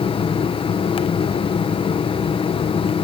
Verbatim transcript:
(no speech)